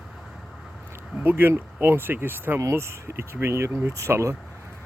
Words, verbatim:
Bugün on sekiz Temmuz iki bin yirmi üç Salı.